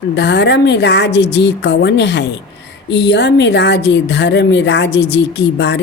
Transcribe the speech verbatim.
धर्मराज जी कौन है? यमराज धर्मराज जी की बारे